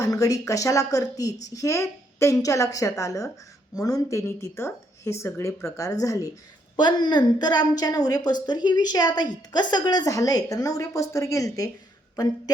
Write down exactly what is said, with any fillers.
भानगडी कशाला करतीच हे त्यांच्या लक्षात आलं, म्हणून त्यांनी तिथं हे सगळे प्रकार झाले. पण नंतर आमच्या नवरे पस्तोर ही विषय आता इतकं सगळं झालंय तर नवरे पस्तोर गेलते, पण